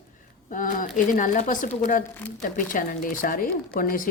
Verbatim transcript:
ఇది నల్ల పసుపు కూడా తెప్పించానండి ఈసారి కొన్ని